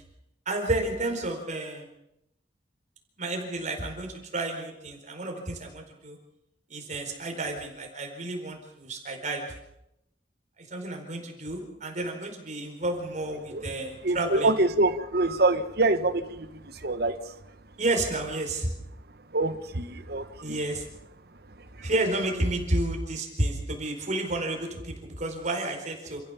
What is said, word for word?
And then in terms of uh, my everyday life, I'm going to try new things. And one of the things I want to do is uh, skydiving. Like I really want to skydive. It's something I'm going to do, and then I'm going to be involved more with uh, traveling. Okay, so wait, sorry, fear is not making you do this one, right? Yes, now, yes. Okay, okay. Yes. Fear is not making me do these things to be fully vulnerable to people because why I said so.